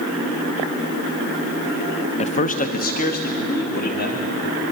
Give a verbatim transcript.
At first, I could scarcely believe what had happened.